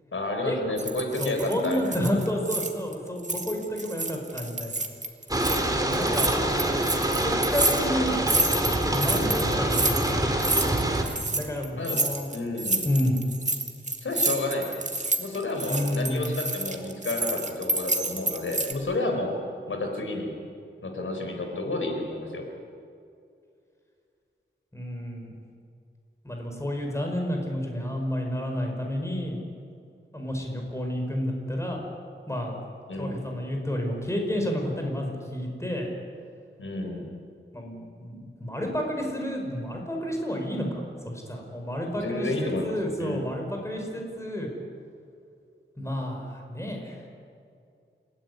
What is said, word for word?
あ、ありますね。ここ行っときゃよかった。そうそうそうそう、ここ行っとけばよかったみたいな。だからもう、うん、うん、それはしょうがない。もうそれはもう何をしたっても見つからなかったところだと思うので、もうそれはもうまた次の楽しみのところでいいと思うんですよ。うん。まあでもそういう残念な気持ちにあんまりならないために、もし旅行に行くんだったら、まあ京平さんの言う通り、もう経験者の方にまず聞いて、うん、まあ、丸パクリする、丸パクリしてもいいのか、そしたらもう丸パクリしつつ、そう丸パクリしつつ、まあね